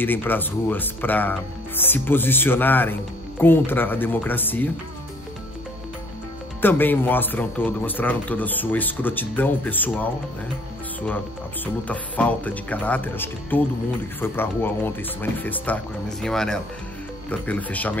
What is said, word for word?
irem para as ruas para se posicionarem contra a democracia. Também mostram todo, mostraram toda a sua escrotidão pessoal, né? Sua absoluta falta de caráter. Acho que todo mundo que foi para a rua ontem se manifestar com a camisinha amarela pelo fechamento